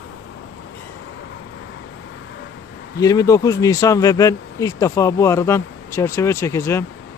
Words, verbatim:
yirmi dokuz Nisan ve ben ilk defa bu aradan çerçeve çekeceğim.